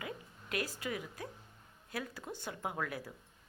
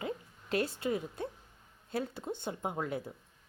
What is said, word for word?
Taste ಇರುತ್ತೆ, ಹೆಲ್ತ್ಗೂ ಸ್ವಲ್ಪ ಒಳ್ಳೆಯದು.